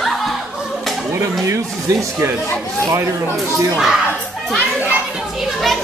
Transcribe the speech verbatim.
What amuses these kids? Spider on the ceiling.